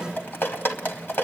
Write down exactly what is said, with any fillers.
(no speech)